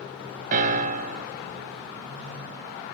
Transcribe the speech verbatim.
(no speech)